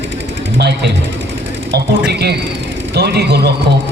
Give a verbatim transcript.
Michael, অপরদিকে তৈরি গোলরক্ষক